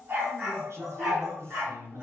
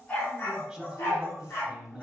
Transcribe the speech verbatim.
It's just about the same.